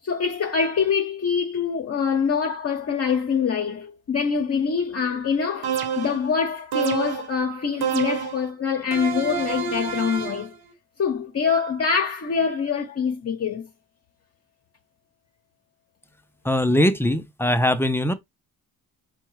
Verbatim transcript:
So it's the ultimate key to uh, not personalizing life. When you believe I'm enough, the words chaos uh, feels less personal and more like background noise. So there, that's where real peace begins. Uh, lately, I have been, you know,